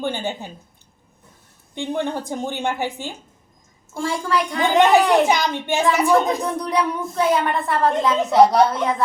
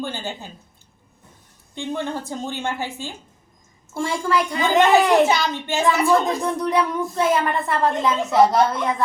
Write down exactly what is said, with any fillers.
Bruyne দেখেন তিন Bruyne হচ্ছে মুড়ি মাখাইছি কুমাই কুমাই খা রে আমি পেঁয়াজ মধ্যে দুন দুটা মুখ কই আমাটা সাবা দিলাম সাগা হইয়া